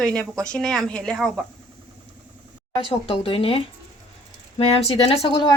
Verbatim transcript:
ꯇꯣꯏꯅꯦꯕꯀꯣ ꯁꯤꯅ ꯌꯥꯝ ꯍꯦꯜꯂꯦ ꯍꯥꯎꯕ ꯁꯣꯛ ꯇꯧꯗꯣꯏꯅꯦ ꯃꯌꯥꯝꯁꯤꯗꯅ ꯁꯒꯣꯜ ꯍꯋꯥꯏ